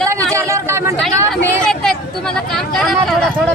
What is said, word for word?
विचारल्यावर काय म्हणतात तुम्हाला काम करा.